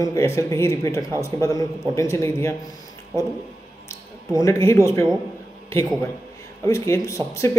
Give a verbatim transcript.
उनको F L पे ही repeat रखा, उसके बाद हमने उनको पोटेंशियल नहीं दिया और टू हंड्रेड के ही डोज पे वो ठीक हो गए। अब इस केस में सबसे